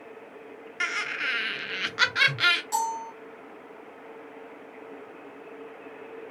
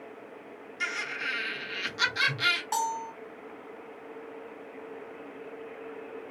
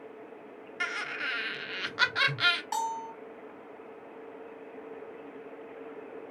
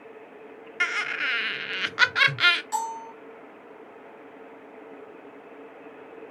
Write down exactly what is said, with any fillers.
(no speech)